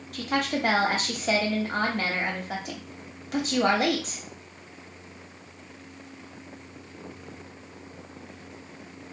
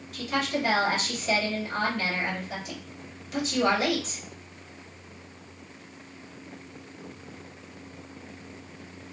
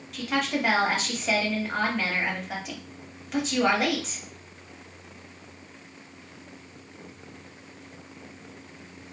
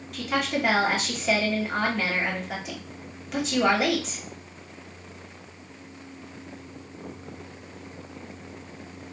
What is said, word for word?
She touched the bell as she said in an odd manner of inflecting, "But you are late."